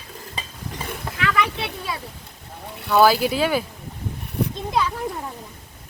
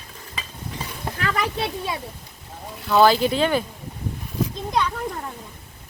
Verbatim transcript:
হাওয়ায় কেটে যাবে হাওয়ায় কেটে যাবে কিন্তু এখন ঝরাবে না